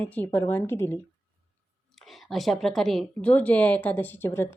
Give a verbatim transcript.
ची परवानगी दिली. अशा प्रकारे जो जया एकादशीचे व्रत